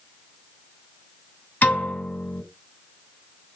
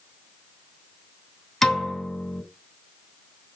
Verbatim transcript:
(no speech)